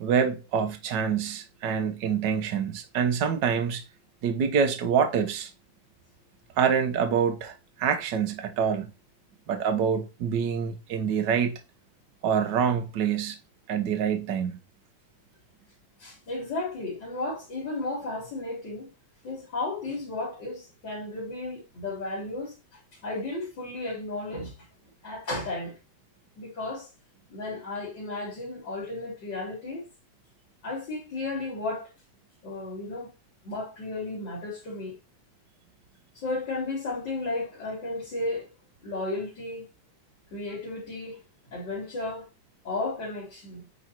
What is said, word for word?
web of chance and intentions. And sometimes the biggest what ifs aren't about actions at all, but about being in the right or wrong place at the right time. Exactly. And what's even more fascinating is how these what ifs can reveal the values I didn't fully acknowledge at the time. Because when I imagine alternate realities, I see clearly what uh, you know what really matters to me. So it can be something like I can say loyalty, creativity, adventure, or connection.